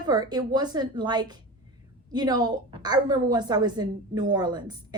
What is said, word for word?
However, it wasn't like, you know, I remember once I was in New Orleans